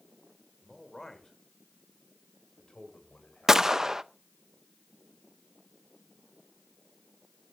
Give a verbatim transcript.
All right. I told them what had happened.